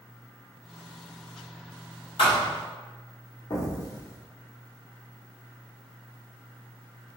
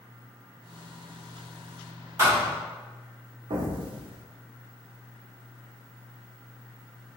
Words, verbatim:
(no speech)